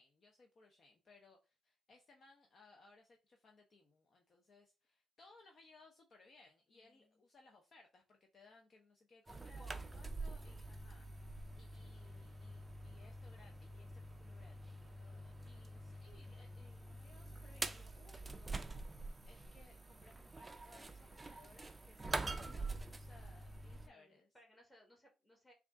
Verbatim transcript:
Yo soy puro Shane, pero este man uh, ahora se ha hecho fan de Temu, entonces todo nos ha llegado súper bien y él usa las ofertas porque te dan que no sé qué compra y, ajá, y, y, y, y esto gratis y este artículo gratis y sí, y, y, y nos ha llegado súper bien. Lo único es que compramos para todas esas computadoras que se usa bien chéveres para que no se, no se, no se